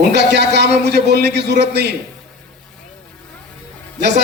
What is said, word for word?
उनका क्या काम है मुझे बोलने की जरूरत नहीं है। जैसा